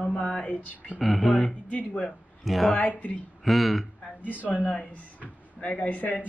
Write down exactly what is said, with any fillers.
normal H P, mm-hmm. but it did well. Yeah. For I three. Mm. And this one now is, like I said,